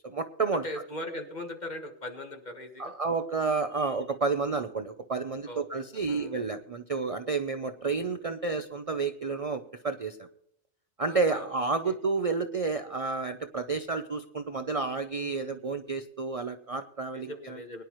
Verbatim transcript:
So, అంటే మొట్టమొదట సుమారుగా ఎంతమందుంటారండి? ఒక పది మందుంటారా ఆ! ఈజీగా? ఆ! ఒక ఆ! ఒక పది మందనుకోండి. ఒక పది మందితో ఓకే. కలిసి హ్మ్. వెళ్ళాం. మంచిగా అంటే మేము ట్రైన్ కంటే సొంత వెహికల్‌ను ప్రిఫర్ చేసాం. అంటే ఆహా! ఓకే. ఆగుతూ వెళితే ఆహ్, అంటే ప్రదేశాలు చూసుకుంటూ మధ్యలో ఆగి ఏదో భోంచేస్తూ అలా కార్ ట్రావెలింగ్ నిజమే. చేయడం నిజమే.